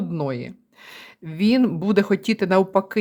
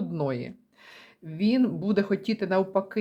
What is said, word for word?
одної. Він буде хотіти навпаки